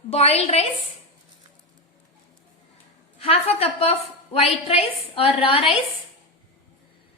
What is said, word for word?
boiled rice, half a cup of white rice or raw rice,